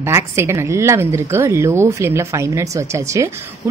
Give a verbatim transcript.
Back side நல்லா வெந்திருக்கு. Low ஃப்ளேமில் ஃபைவ் மினிட்ஸ் வச்சாச்சு.